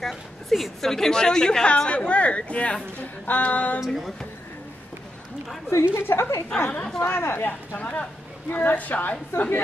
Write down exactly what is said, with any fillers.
See, so Somebody we can show you how too. it works. Yeah. Um, so you can. Okay, come on, come on up. Yeah, come on up. You're not shy. So here.